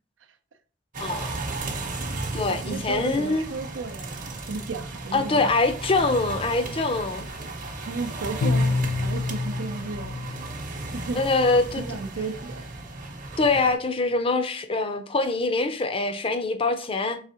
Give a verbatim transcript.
哦，对，以前听说过呀，怎么讲癌啊，对，症？癌症，癌症，然后头发还是非常乱，呃，对身上一堆紫。对啊，就是什么是呃泼你一脸水，甩你一包钱。